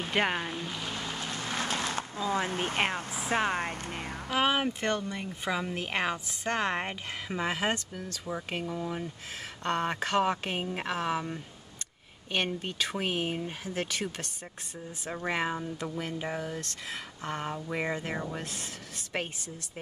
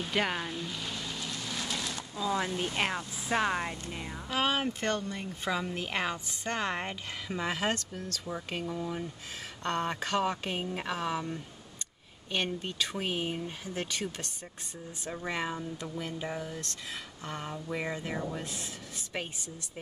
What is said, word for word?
done on the outside now. I'm filming from the outside. My husband's working on uh, caulking um, in between the two by sixes around the windows uh, where there was spaces there.